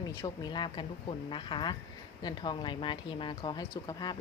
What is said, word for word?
มีโชคมีลาภกันทุกคนนะคะเงินทองไหลมาเทมาขอให้สุขภาพ